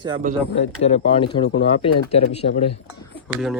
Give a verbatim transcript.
આ બધું આપણે અત્યારે પાણી થોડું ઘણું આપીએ અત્યારે પછી આપણે વિડીયોને